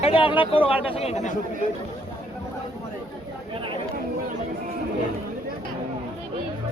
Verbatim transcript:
এটা